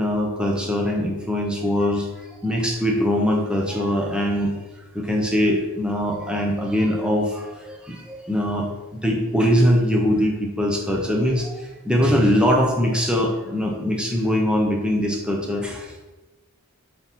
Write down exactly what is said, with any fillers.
uh, culture and influence was mixed with Roman culture, and you can say uh, and again of uh, the original Yehudi people's culture. Means there was a lot of mixer you know, mixing going on between this culture.